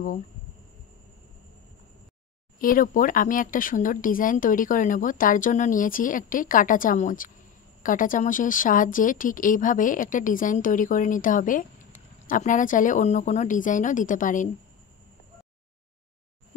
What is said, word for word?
এর ওপর আমি একটা সুন্দর ডিজাইন তৈরি করে নেব। তার জন্য নিয়েছি একটি কাঁটা চামচ। কাঁটা চামচের সাহায্যে ঠিক এইভাবে একটা ডিজাইন তৈরি করে নিতে হবে। আপনারা চাইলে অন্য কোনো ডিজাইনও দিতে পারেন।